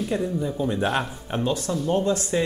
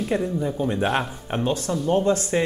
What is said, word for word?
Queremos recomendar a nossa nova série